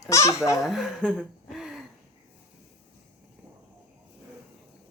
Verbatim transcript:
O, diba?